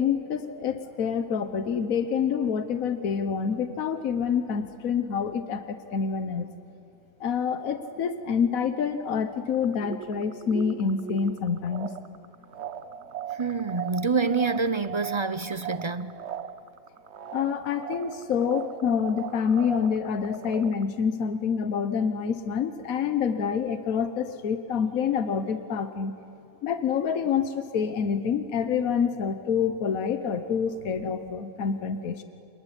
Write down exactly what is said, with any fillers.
because it's their property. They can do whatever they want without even considering how it affects anyone else. Uh, it's this entitled attitude that drives me insane sometimes. Hmm. Do any other neighbors have issues with them? Uh, I think so. Uh, the family on the other side mentioned something about the noise once, and the guy across the street complained about the parking. But nobody wants to say anything. Everyone's uh, too polite or too scared of uh, confrontation.